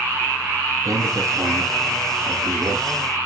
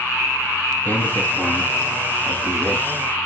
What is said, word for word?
Pentaton of the Earth.